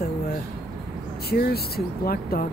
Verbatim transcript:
So uh, cheers to Black Dog